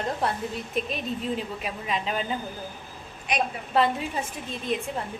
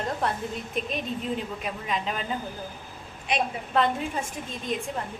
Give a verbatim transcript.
বান্ধবীর থেকে রিভিউ নেব কেমন রান্না বান্না হলো। একদম বান্ধবী ফার্স্টে দিয়ে দিয়েছে, বান্ধবী